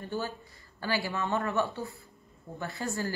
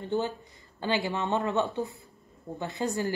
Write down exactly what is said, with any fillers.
دوت. انا يا جماعه مره بقطف وبخزن